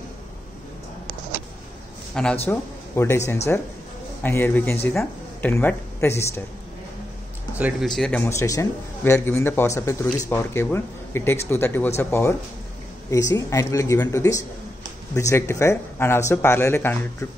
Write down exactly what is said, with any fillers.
and also voltage sensor, and here we can see the ten watt resistor. So let me see the demonstration. We are giving the power supply through this power cable. It takes two hundred thirty volts of power A C and it will be given to this bridge rectifier and also parallelly connected to